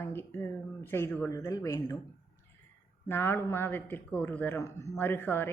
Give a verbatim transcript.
வாங்கி செய்து கொள்ளுதல் வேண்டும். நாலு மாதத்திற்கு ஒரு தரம் மறுகாரை